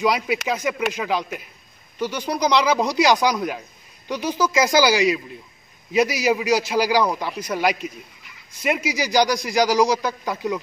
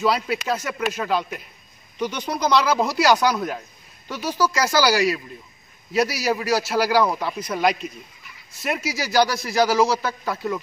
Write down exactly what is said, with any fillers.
Joint पे कैसे pressure डालते हैं, तो दुश्मन को मारना बहुत ही आसान हो जाएगा। तो दोस्तों कैसा लगा ये वीडियो? यदि ये वीडियो अच्छा लग रहा हो तो आप इसे लाइक कीजिए, शेयर कीजिए ज़्यादा से ज़्यादा लोगों तक, ताकि लोग